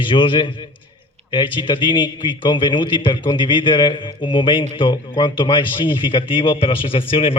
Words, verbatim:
religiose e ai cittadini qui convenuti per condividere un momento quanto mai significativo per l'associazione